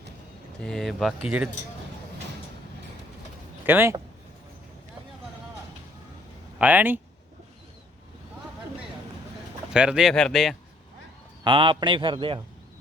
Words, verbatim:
ਤੇ ਬਾਕੀ ਜਿਹੜੇ ਕਿਵੇਂ ਆਇਆ ਨਹੀਂ ਫਿਰਦੇ ਆ ਫਿਰਦੇ ਆ ਹਾਂ ਆਪਣੇ ਹੀ ਫਿਰਦੇ ਆ